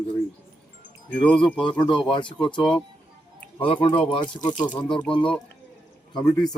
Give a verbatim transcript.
జరిగింది. ఈరోజు పదకొండవ వార్షికోత్సవం పదకొండవ వార్షికోత్సవ సందర్భంలో కమిటీ